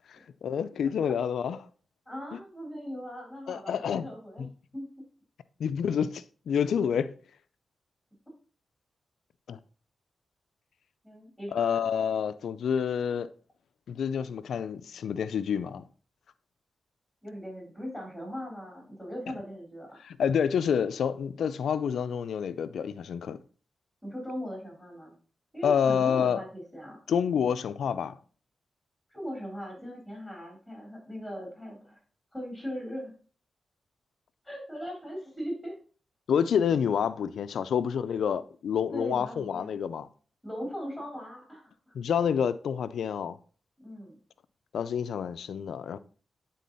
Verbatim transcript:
呃，可以这么聊的吗？啊，不可以吗？那好吧，你撤回。你不是你有这回？嗯，你呃，总之，你最近有什么看什么电视剧吗？又是电视剧，不是讲神话吗？你怎么又跳到电视剧了？哎，对，就是神在神话故事当中，你有哪个比较印象深刻的？你说中国的神话吗？因为很多神话呃，体系啊，中国神话吧。中国神话，精卫填海、太那个太后羿射日、哪吒传奇、我记得那个女娲补天，小时候不是有那个龙龙对，女娃凤娃那娲补天、个吗？龙凤双娃，你知道那个动画片哦，嗯，当时印象蛮深的。然后。